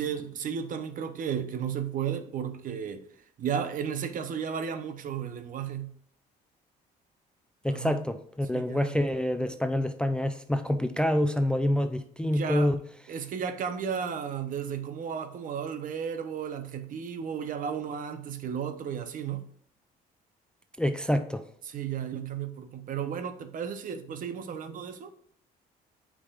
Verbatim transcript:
Sí, sí, yo también creo que, que no se puede porque ya en ese caso ya varía mucho el lenguaje. Exacto, el Sí, ya. lenguaje de español de España es más complicado, usan modismos distintos. Ya, es que ya cambia desde cómo va acomodado el verbo, el adjetivo, ya va uno antes que el otro y así, ¿no? Exacto. Sí, ya, ya cambia por... com- Pero bueno, ¿te parece si después seguimos hablando de eso?